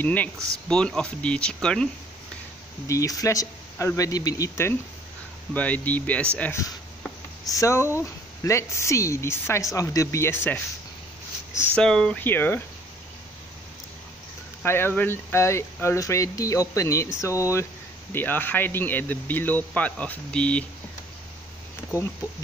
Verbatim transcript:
next bone of the chicken. The flesh already been eaten by the B S F. So let's see the size of the B S F. So here I already I already opened it, so they are hiding at the below part of the compo